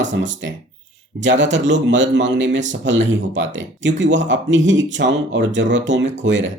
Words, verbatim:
समझते हैं। ज्यादातर लोग मदद मांगने में सफल नहीं हो पाते क्योंकि वह अपनी ही इच्छाओं और जरूरतों में खोए रहते हैं।